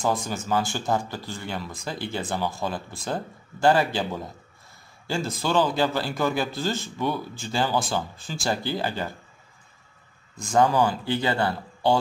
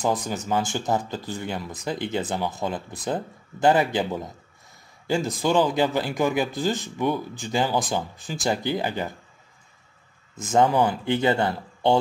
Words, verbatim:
asosimiz mana shu tartibda tuzilgan bo'lsa, ega zamon holat bo'lsa, darak gap bo'ladi. Endi so'roq gap va inkor gap tuzish bu juda ham oson. Shunchaki agar zamon egadan